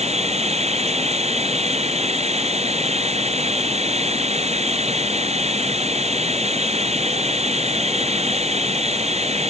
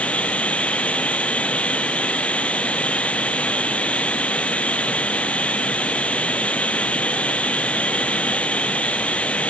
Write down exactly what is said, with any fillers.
(no speech)